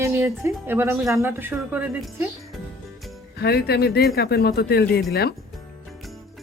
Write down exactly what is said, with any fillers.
নিয়েছি। এবার আমি রান্নাটা শুরু করে দিচ্ছি। হাঁড়িতে আমি দেড় কাপের মতো তেল দিয়ে দিলাম।